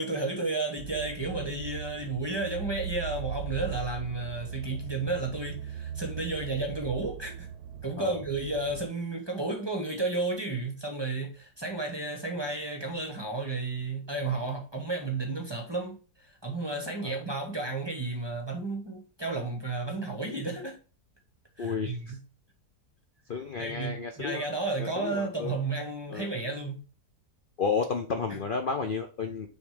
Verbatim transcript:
tôi thử tôi đi chơi kiểu mà đi đi bụi á, giống mấy với một ông nữa là làm sự kiện chương trình đó, là tôi xin đi vô nhà dân tôi ngủ. Cũng có ờ. người uh, xin có buổi cũng có người cho vô chứ, xong rồi sáng mai sáng mai cảm ơn họ rồi. Ơi mà họ ông mấy ông Bình Định ông sợp lắm, ông sáng dậy ông bao ông cho ăn cái gì mà bánh cháo lòng bánh hỏi gì đó. Ui sướng, nghe nghe nghe sướng. Ra đó là có tôm hùm ăn thấy mẹ luôn. Ủa tôm tôm hùm rồi đó bán bao nhiêu?